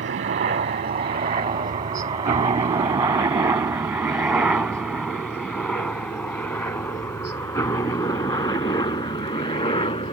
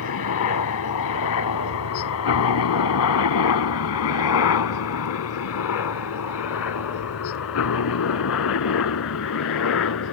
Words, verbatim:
(no speech)